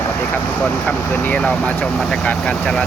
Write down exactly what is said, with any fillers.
สวัสดีครับทุกคนค่ำคืนนี้เรามาชมบรรยากาศการจรา